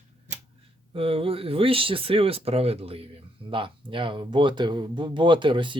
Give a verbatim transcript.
Вищі сили справедливі. Да, я, боти, боти російські.